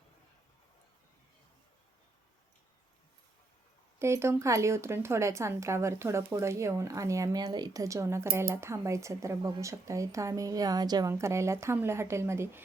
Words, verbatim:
ते इथून खाली उतरून थोड्याच अंतरावर थोडं पुढं येऊन आणि आम्ही इथं जेवण करायला थांबायचं. तर बघू शकता इथं आम्ही जेवण करायला थांबलं हॉटेलमध्ये.